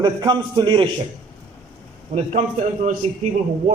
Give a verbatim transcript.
When it comes to leadership, when it comes to influencing people who work